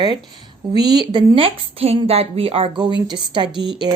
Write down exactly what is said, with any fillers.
we the next thing that we are going to study is